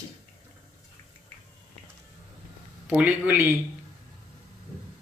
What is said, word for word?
পুলিগুলি